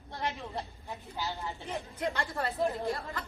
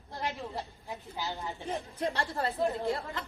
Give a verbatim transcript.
가지고 같이 나가더라고요. 제가 마저 더 말씀드릴게요.